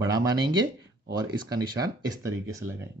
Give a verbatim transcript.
बड़ा मानेंगे और इसका निशान इस तरीके से लगाएंगे।